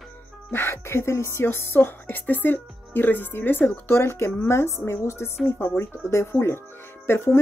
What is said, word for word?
¡Ah, qué delicioso! Este es el Irresistible Seductor, el que más me gusta. Este es mi favorito, de Fuller. Perfume